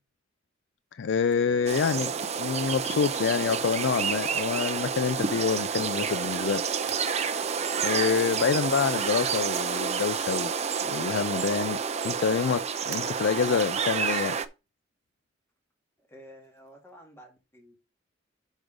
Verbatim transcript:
آآ يعني مبسوط يعني يعتبر نوعًا ما، هو المكان اللي أنت فيه هو المكان المناسب بالنسبة لك. آآ بعيدًا بقى عن الدراسة والدوشة و والهَم ده يعني، أنت يومك أنت في الأجازة بتعمل إيه يعني؟ آآ هو طبعًا بعد